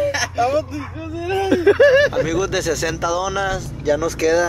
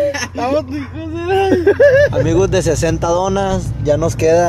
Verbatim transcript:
Amigos de sesenta donas, ya nos queda